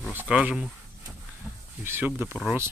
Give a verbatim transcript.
розкажемо. І все буде просто.